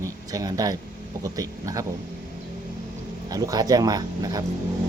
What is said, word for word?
นี่ใช้งานได้ปกตินะครับผมลูกค้าแจ้งมานะครับ